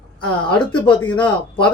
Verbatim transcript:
அடுத்து பார்த்தீங்கன்னா